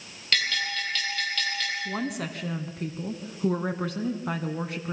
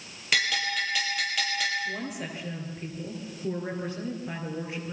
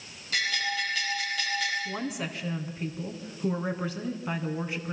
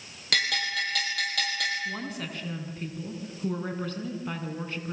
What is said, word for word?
One section of the people, who were represented by the worshipers